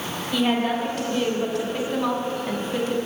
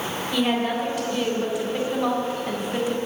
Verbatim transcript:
He had nothing to do but to pick them up and fit the